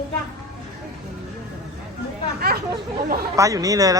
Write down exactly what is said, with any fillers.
ป้าอยู่นี่เลยแล้ว